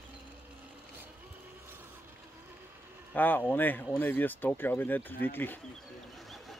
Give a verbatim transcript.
Ah, ohne, ohne Wirst da glaube ich nicht wirklich